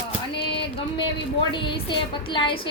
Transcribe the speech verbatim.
અને ગમે એવી બોડી છે, પતલા છે,